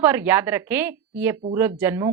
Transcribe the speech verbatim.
पर याद रखें ये पूर्व जन्मों